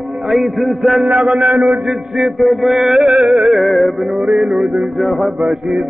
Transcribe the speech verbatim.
أي تنسى الأغلال وجدسي طبيب نوري الود الجرح بشيد